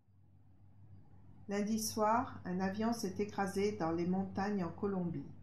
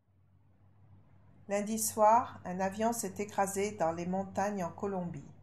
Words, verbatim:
Lundi soir, un avion s'est écrasé dans les montagnes en Colombie.